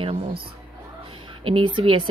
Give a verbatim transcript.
animals. It needs to be a